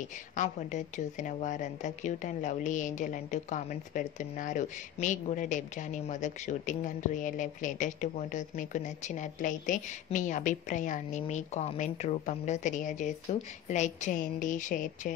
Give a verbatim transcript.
ఆ ఫోటో చూసిన వారంతా క్యూట్ అండ్ లవ్లీ ఏంజల్ అంటూ కామెంట్స్ పెడుతున్నారు. మీకు కూడా Debjani Modak shooting and real life latest photos మీకు నచ్చినట్లయితే మీ అభిప్రాయాన్ని మీ కామెంట్ రూపంలో తెలియజేస్తూ లైక్ చేయండి, షేర్ చేయండి.